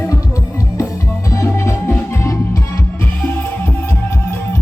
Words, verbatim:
(no speech)